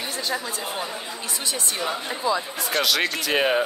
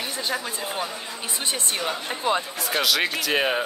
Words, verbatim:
Они заряжают мой телефон. Несущая сила. Так вот. Скажи, где